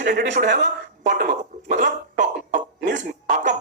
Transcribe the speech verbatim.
entity should have a bottom up, मतलब top up means आपका